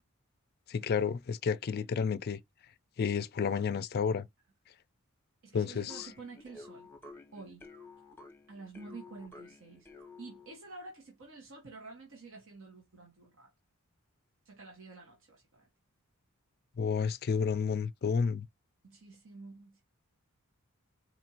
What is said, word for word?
Sí, claro, es que aquí literalmente eh, es por la mañana hasta ahora. Es que fíjate cómo se Entonces, pone aquí el sol hoy, a las nueve y cuarenta y seis. Y es a la hora que se pone el sol, pero realmente sigue haciendo luz durante un rato. O sea que a las diez de la noche, básicamente. wow, es que dura un montón. Muchísimo, muchísimo.